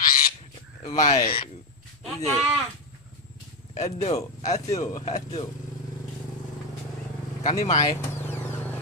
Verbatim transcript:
Mày cái gì? Ado, ado, ado. Cắn đi mày.